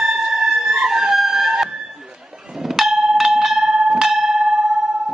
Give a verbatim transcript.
(no speech)